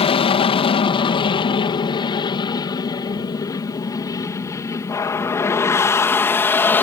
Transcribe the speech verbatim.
(no speech)